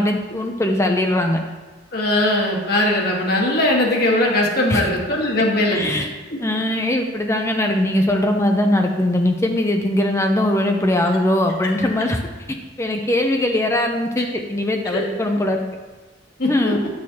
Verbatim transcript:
சொல்லி தள்ளிடுறாங்க. பாருங்க நம்ம நல்ல எண்ணத்துக்கு எவ்வளோ கஷ்டமா இருக்கு. இப்படி தாங்க நடக்குது. நீங்கள் சொல்கிற மாதிரி தான் நடக்குது. இந்த மிச்சம் மீதியை திங்கிறனால தான் ஒரு வேளை இப்படி ஆகுதோ அப்படின்ற மாதிரி எனக்கு கேள்விகள் ஏற ஆரம்பிச்சிச்சு. இனிமேல் தவிர்க்கணும் போல இருக்கு.